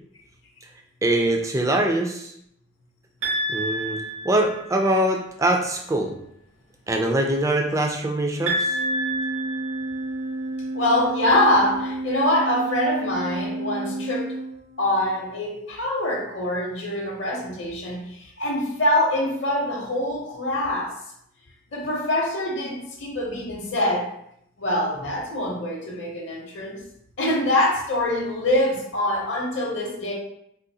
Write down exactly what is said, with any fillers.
It's hilarious. Mm, what about at school? Any legendary classroom missions? Well, yeah. You know what? A friend of mine once tripped on a power cord during a presentation and fell in front of the whole class. The professor didn't skip a beat and said, "Well, that's one way to make an entrance." And that story lives on until this day.